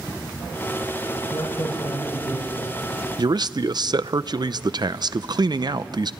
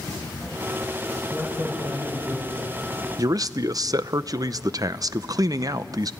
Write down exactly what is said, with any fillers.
Eurystheus set Hercules the task of cleaning out these